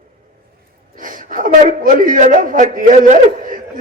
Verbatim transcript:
আমার কলিজাটা ফাটিয়া যায়।